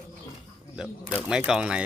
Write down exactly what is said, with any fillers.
được được mấy con này